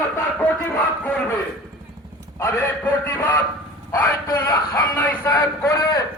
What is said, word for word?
তার প্রতিবাদ করবে, আর এই প্রতিবাদ আয়াতুল্লাহ খামনাই সাহেব করে